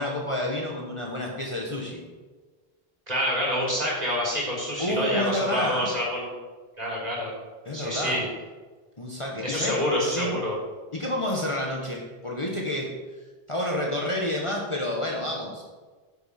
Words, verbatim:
una copa de vino con unas buenas piezas de sushi. Claro, claro, un sake o así con sushi, ¿no? Uh, Ya nos tomamos algún. Claro, claro. Es Sí, verdad. sí. Un sake. Eso ¿Y seguro, eso sí? seguro. ¿Y qué podemos hacer a la noche? Porque viste que está bueno recorrer y demás, pero bueno, vamos.